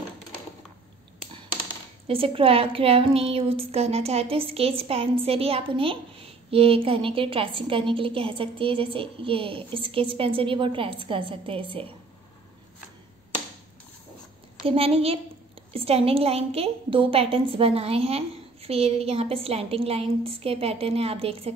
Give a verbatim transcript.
जैसे क्रेयॉन नहीं यूज़ करना चाहते स्केच पेन से भी आप उन्हें ये करने के लिए ट्रेसिंग करने के लिए कह सकती है। जैसे ये स्केच पेन से भी वो ट्रेस कर सकते हैं इसे। फिर मैंने ये स्टैंडिंग लाइन के दो पैटर्न्स बनाए हैं। फिर यहाँ पे स्लैंटिंग लाइंस के पैटर्न है, आप देख सकते हैं।